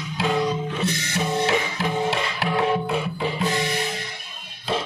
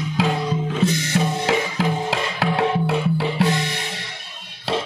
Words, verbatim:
(no speech)